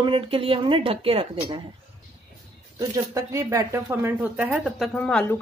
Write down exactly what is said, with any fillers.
दो मिनट के लिए हमने ढक के रख देना है। तो जब तक ये बैटर फर्मेंट होता है तब तक हम आलू